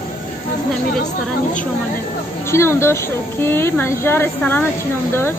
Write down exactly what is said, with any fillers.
Nemi restoran ci omade. Ci non dosh che mangiare restoran ci non dosh.